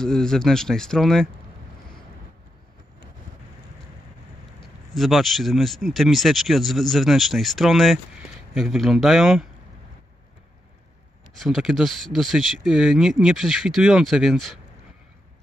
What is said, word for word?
z zewnętrznej strony. Zobaczcie te, mis te miseczki od zewnętrznej strony, jak wyglądają. Są takie dos dosyć yy, nie, nieprześwitujące, więc